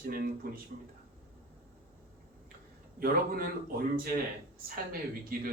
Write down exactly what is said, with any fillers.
하시는 분이십니다. 여러분은 언제 삶의 위기를